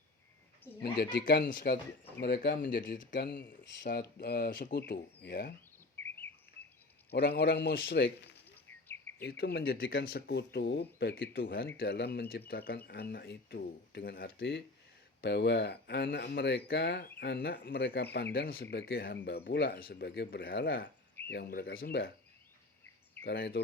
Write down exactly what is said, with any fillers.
menjadikan mereka menjadikan sat, uh, sekutu, ya. Orang-orang musyrik itu menjadikan sekutu bagi Tuhan dalam menciptakan anak itu, dengan arti bahwa anak mereka anak mereka pandang sebagai hamba pula, sebagai berhala yang mereka sembah. Karena itu